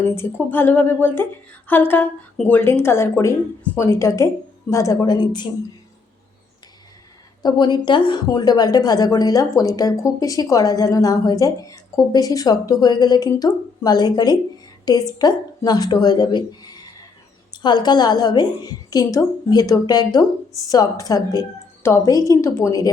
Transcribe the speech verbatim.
নিয়েছি। খুব ভালোভাবে বলতে হালকা গোল্ডেন কালার করেই পনিরটাকে ভাজা করে নিচ্ছি। তো পনিরটা উল্টে পাল্টে ভাজা করে নিলাম। পনিরটা খুব বেশি কড়া যেন না হয়ে যায়, খুব বেশি শক্ত হয়ে গেলে কিন্তু মালাইকারি টেস্টটা নষ্ট হয়ে যাবে। হালকা লাল হবে কিন্তু ভেতরটা একদম সফট থাকবে, তবেই কিন্তু পনিরের